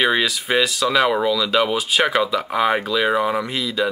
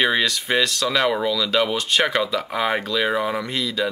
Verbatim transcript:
Furious Fist. So now we're rolling doubles. Check out the eye glare on him. He does